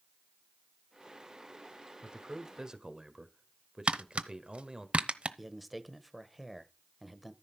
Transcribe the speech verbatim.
With accrued physical labor, which can compete only on... He had mistaken it for a hare, and had done